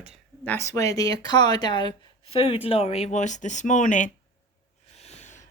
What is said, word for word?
That's where the Ocado food lorry was this morning.